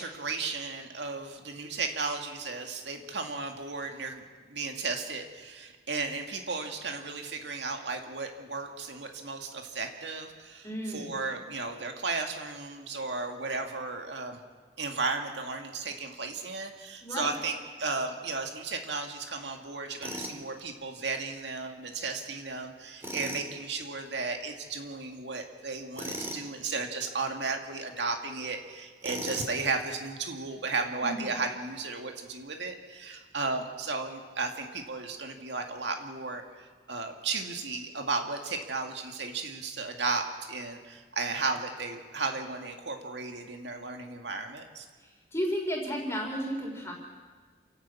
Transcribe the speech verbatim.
integration of the new technologies as they come on board and they're being tested, and, and people are just kind of really figuring out like what works and what's most effective mm. for, you know, their classrooms or whatever uh, environment the learning is taking place in. Right. So I think, uh, you know, as new technologies come on board, you're going to see more people vetting them and testing them and making sure that it's doing what they want it to do instead of just automatically adopting it and just they have this new tool but have no idea how to use it or what to do with it. Um, so I think people are just going to be like a lot more uh, choosy about what technologies they choose to adopt and, and how that they how they want to incorporate it in their learning environments. Do you think that technology could